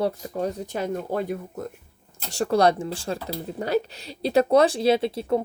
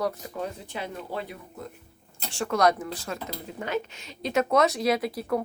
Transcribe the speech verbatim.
такого звичайного одягу шоколадними шортами від Nike. І також є такі комплекти